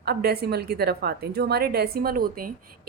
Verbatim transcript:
अब डेसिमल की तरफ आते हैं। जो हमारे डेसिमल होते हैं